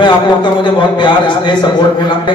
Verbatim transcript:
आप लोग का मुझे बहुत प्यार इसलिए सपोर्ट मिला।